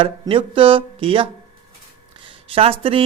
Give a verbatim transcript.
नियुक्त किया। शास्त्री